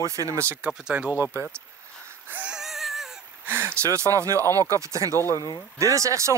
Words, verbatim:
mooi vinden met zijn kapitein Dollo pet. Zullen we het vanaf nu allemaal kapitein Dollo noemen? Dit is echt zo'n